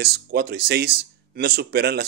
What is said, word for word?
cuatro y seis no superan las